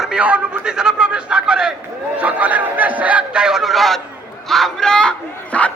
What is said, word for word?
ধর্মীয় অনুভূতি যেন প্রবেশ না করে। সকলের উদ্দেশ্যে একটাই অনুরোধ, আমরা